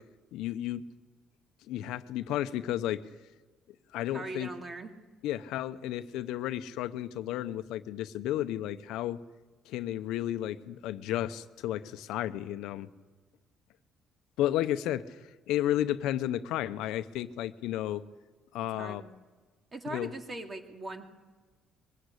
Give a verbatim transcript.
you you you have to be punished because like I don't. How are you think, gonna learn? Yeah, how and if they're already struggling to learn with like the disability, like how can they really like adjust to like society? And um, but like I said, it really depends on the crime. I, I think like you know, uh, it's hard, it's hard you know, to just say like one